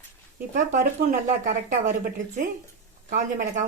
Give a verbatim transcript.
இப்போ பருப்பும் நல்லா கரெக்டாக வறுபட்டுருச்சு. காஞ்ச மிளகாவும்